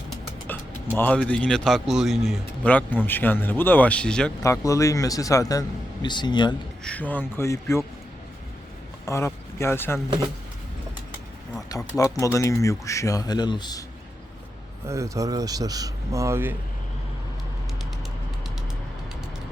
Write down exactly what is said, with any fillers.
Mavi de yine taklalı iniyor. Bırakmamış kendini. Bu da başlayacak. Taklalı inmesi zaten bir sinyal. Şu an kayıp yok. Arap gelsen de in. Ha, takla atmadan inmiyor kuş ya. Helal olsun. Evet arkadaşlar. Mavi